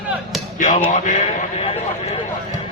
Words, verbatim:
क्या बात है।